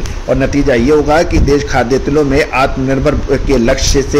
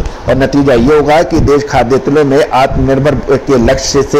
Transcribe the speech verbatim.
और नतीजा ये होगा कि देश खाद्य तेलों में आत्मनिर्भर के लक्ष्य से